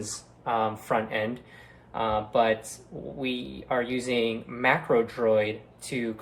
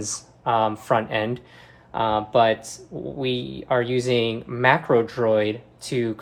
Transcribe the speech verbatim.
um, front end, uh, but we are using MacroDroid to